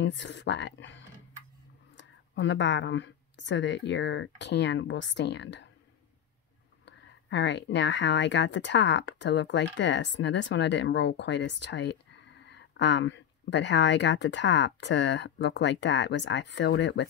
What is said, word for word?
flat on the bottom so that your can will stand. All right, now how I got the top to look like this. Now this one I didn't roll quite as tight, um, but how I got the top to look like that was I filled it with